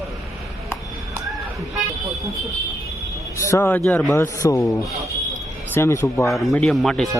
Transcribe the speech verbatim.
છ હજાર બસો સેમી સુપર મીડિયમ માટે સર